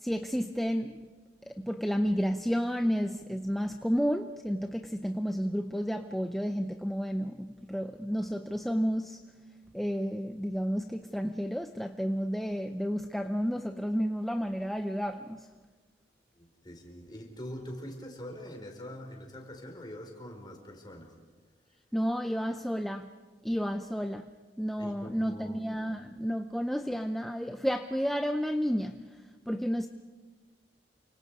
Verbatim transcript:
sí existen, porque la migración es, es más común, siento que existen como esos grupos de apoyo de gente como, bueno, nosotros somos, eh, digamos que extranjeros, tratemos de, de buscarnos nosotros mismos la manera de ayudarnos. Sí, sí. ¿Y tú, tú fuiste sola en esa, en esa ocasión o ibas con más personas? No, iba sola, iba sola, no, no tenía, no conocía a nadie, fui a cuidar a una niña, porque uno es